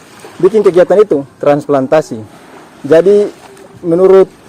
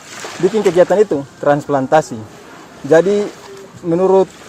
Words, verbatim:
bikin kegiatan itu, transplantasi. Jadi menurut